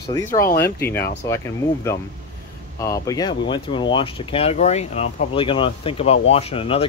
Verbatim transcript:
So these are all empty now, so I can move them. Uh, but yeah, we went through and washed a category, and I'm probably going to think about washing another